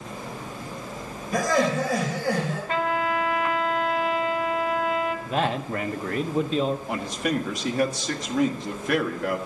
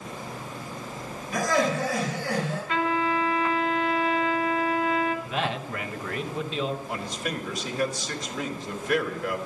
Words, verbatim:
That, Rand agreed, would be all. On his fingers, he had six rings of very valuable.